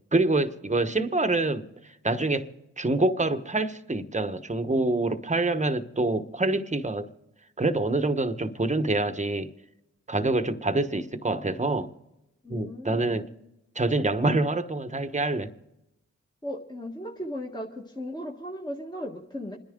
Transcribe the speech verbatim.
그리고 이건 신발은 나중에 중고가로 팔 수도 있잖아. 중고로 팔려면 또 퀄리티가 그래도 어느 정도는 좀 보존돼야지 가격을 좀 받을 수 있을 것 같아서 음, 음. 나는 젖은 양말로 하루 동안 살게 할래. 어, 그냥 생각해보니까 그 중고로 파는 걸 생각을 못했네.